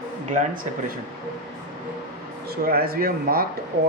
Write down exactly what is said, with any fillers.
gland separation. So as we have marked all